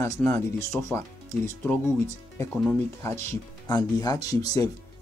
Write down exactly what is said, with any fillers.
now they dey suffer, they dey struggle with economic hardship, and the hardship self